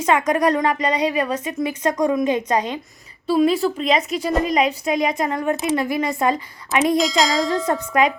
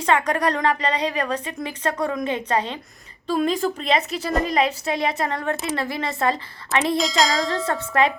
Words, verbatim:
साखर घालून आपल्याला हे व्यवस्थित मिक्स करून घ्यायचं आहे। तुम्ही सुप्रियाज किचन आणि लाईफस्टाईल या चॅनलवरती नवीन असाल आणि हे चॅनल जर सबस्क्राईब